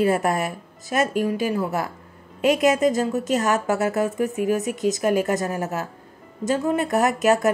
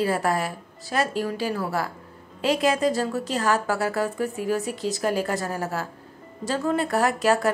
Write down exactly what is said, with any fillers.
रहता है, शायद यूनटेन होगा। एक कहते जंगकुक की हाथ पकड़कर उसको सीढ़ियों से खींचकर लेकर जाने लगा। जंगकुक ने कहा, क्या कर